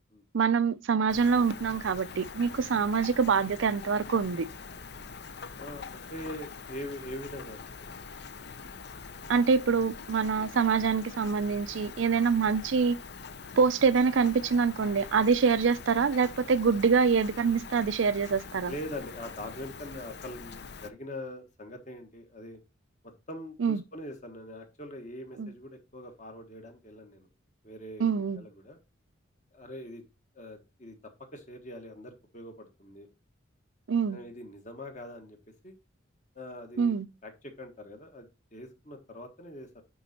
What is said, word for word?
మనం సమాజంలో ఉంటున్నాం కాబట్టి, మీకు సామాజిక బాధ్యత ఎంతవరకు ఉంది? ఆ! అంటే ఏ ఏ విధంగా అండి? అంటే ఇప్పుడు మన సమాజానికి సంబంధించి ఏదైనా మంచి పోస్ట్ ఏదైనా కనిపించిందనుకోండి. అది షేర్ జేస్తారా? లేకపోతే గుడ్డిగా ఏది కనిపిస్తే అది షేర్ జేసేస్తారా? లేదండి. ఆ దాని వెనకాల అసలు జరిగిన సంగతేంటి? అది మొత్తం హ్మ్. చూసుకొని చేశాను. నేను యాక్చువల్‌గా ఏ హ్మ్. మెసేజ్ గూడా ఎక్కువగా ఫార్వర్డ్ చేయడానికి వెళ్ళను నేను. వేరే హ్మ్. హ్మ్. మీడియాలకు గూడా. అరే! ఇది ఆహ్, ఇది తప్పక షేర్ చేయాలి. అందరికి ఉపయోగపడుతుంది. హ్మ్. ఆ! ఇది నిజమా? కాదా? అని జెప్పేసి ఆహ్, అది హ్మ్. ఫ్యాక్ట్ చెక్ అంటారు గదా! అది చేసుకున్న తర్వాతనే చేశాను.